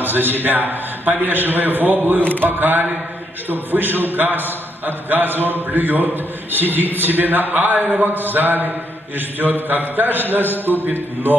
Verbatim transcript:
за себя, помешивая воблу в бокале, чтоб вышел газ, от газа он плюет, сидит себе на аэровокзале и ждет, когда ж наступит ночь.